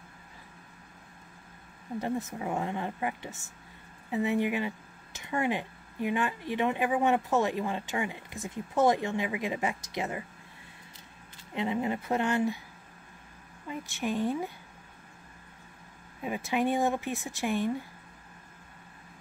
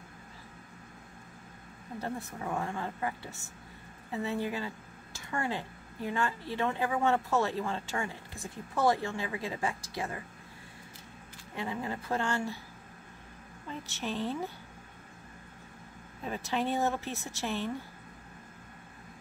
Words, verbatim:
I haven't done this for a while, I'm out of practice. And then you're going to turn it. You're not, you don't ever want to pull it, you want to turn it, because if you pull it, you'll never get it back together. And I'm going to put on my chain. I have a tiny little piece of chain.